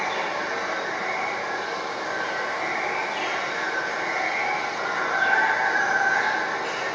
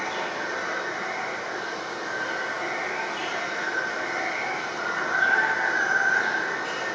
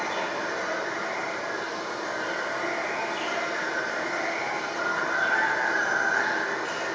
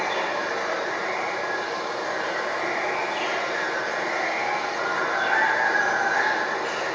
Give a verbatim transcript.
(no speech)